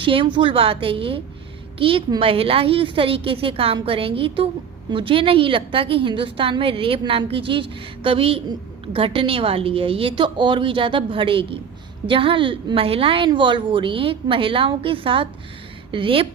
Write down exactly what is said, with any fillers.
Shameful बात है ये कि एक महिला ही इस तरीके से काम करेंगी, तो मुझे नहीं लगता कि हिंदुस्तान में रेप नाम की चीज़ कभी घटने वाली है। ये तो और भी ज़्यादा बढ़ेगी। जहाँ महिलाएं इन्वॉल्व हो रही हैं, एक महिलाओं के साथ रेप